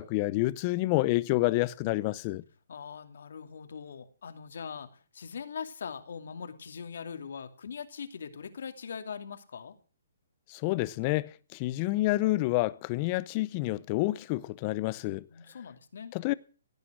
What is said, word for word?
くや流通にも影響が出やすくなります。ああ、なるほど。あの、じゃあ、自然らしさを守る基準やルールは、国や地域でどれくらい違いがありますか？そうですね。基準やルールは国や地域によって大きく異なります。そうなんですね。例えば